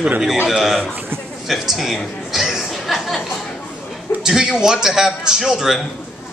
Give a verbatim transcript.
Whatever you want. Uh, fifteen. Do you want to have children